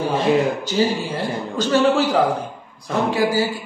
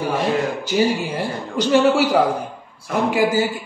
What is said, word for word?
Change किए हैं, उसमें हमें कोई इतराज नहीं। हम कहते हैं कि